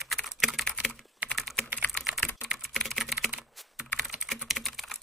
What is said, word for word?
(no speech)